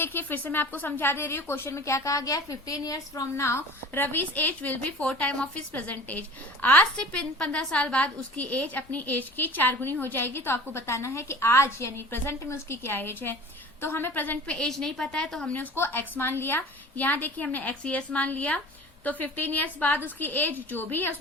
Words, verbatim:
देखिए फिर से मैं आपको समझा दे रही हूँ, क्वेश्चन में क्या कहा गया है, fifteen years from now Ravi's as will be four time of his present as. आज से पंद्रह साल बाद उसकी एज अपनी एज की चार गुनी हो जाएगी। तो आपको बताना है कि आज यानी प्रेजेंट में उसकी क्या एज है। तो हमें प्रेजेंट में एज नहीं पता है तो हमने उसको एक्स मान लिया। यहाँ देखिए हमने एक्स ईयर्स मान लिया। तो फिफ्टीन ईयर्स बाद उसकी एज जो भी है